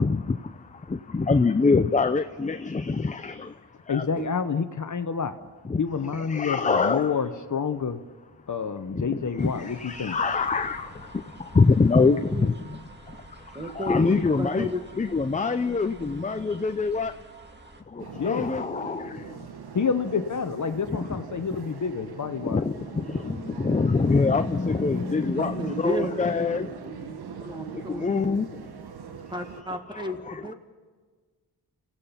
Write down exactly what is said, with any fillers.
I need real direct connection. And Zach Allen, he I ain't gonna lie, he reminds me of a more stronger um, J J Watt. What you think? No. I mean, he can remind you. He can remind you. He can remind you of J J Watt. Yeah. He a little bit fatter. Like that's what I'm trying to say. He'll be bigger, his body wise. Yeah, I can say that J J Watt was real fast. He can move.